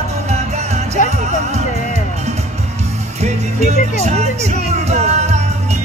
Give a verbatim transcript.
자식 없는데. 힘들 때 무슨 일이 있어.